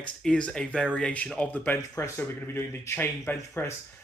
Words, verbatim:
Next is a variation of the bench press, so we're going to be doing the chain bench press.